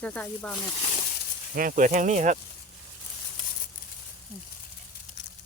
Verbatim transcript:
จะใส่อยู่บ้างเนี่ยแห้งเปิดแห้งนี่ครับ